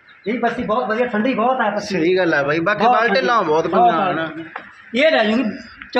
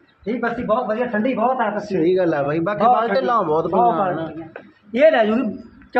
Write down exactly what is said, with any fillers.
ਇਹ ਬੱਸੀ ਬਹੁਤ ਵਧੀਆ ਠੰਡੀ ਬਹੁਤ ਹੈ। ਸਹੀ ਗੱਲ ਹੈ ਬਾਈ, ਬਾਕੀ ਬਾਲਟੇ ਲਾਂ ਬਹੁਤ ਪਈਆਂ ਹਨ। ਇਹ ਲੈ ਜੂਗੀ